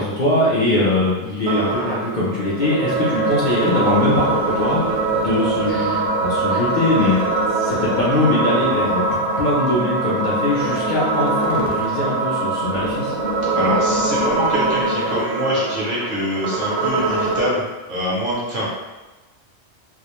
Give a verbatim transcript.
pour toi et euh, il est un peu perdu comme tu l'étais, est-ce que tu lui conseillerais d'avoir le même parcours que toi, de se, pas se jeter, mais c'est peut-être pas le mot, mais d'aller vers plein de domaines comme tu as fait jusqu'à enfin briser un peu ce, ce maléfice? Alors, si c'est vraiment quelqu'un qui est comme moi, je dirais que c'est un peu inévitable, euh, à moins de... Enfin,